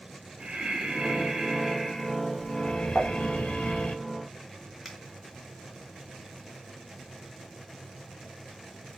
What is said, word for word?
(no speech)